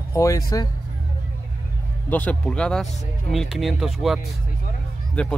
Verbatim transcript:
O S, doce pulgadas, mil quinientos watts de potencia.